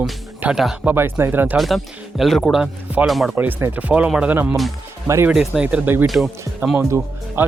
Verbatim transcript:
Tata bye-bye ಸ್ನೇಹಿತರೆ ಅಂತ ಹೇಳ್ತಾ ಎಲ್ಲರೂ ಕೂಡ ಫಾಲೋ ಮಾಡ್ಕೊಳ್ಳಿ ಸ್ನೇಹಿತರೆ. ಫಾಲೋ ಮಾಡೋದನ್ನು ನಮ್ಮ ಮರಿಬೇಡಿ ಸ್ನೇಹಿತರೆ. ದಯವಿಟ್ಟು ನಮ್ಮ ಒಂದು